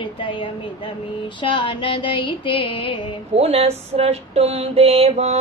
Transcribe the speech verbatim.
तयमिदमीशानदयिते पुनः स्रष्टुं देवा